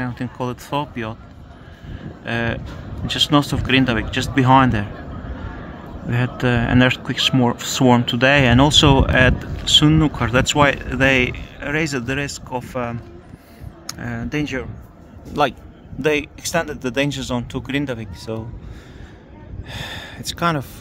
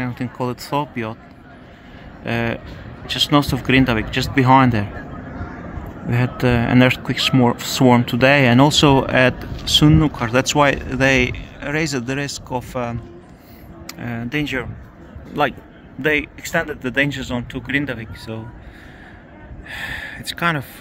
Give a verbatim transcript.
Something called Thorpiot, uh, just north of Grindavik, just behind there. We had uh, an earthquake swarm today, and also at Sunnukar. That's why they raised the risk of um, uh, danger, like they extended the danger zone to Grindavik. So it's kind of